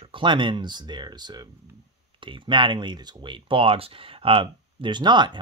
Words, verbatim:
Clemens, there's a Dave Mattingly, there's a Wade Boggs. Uh, there's not,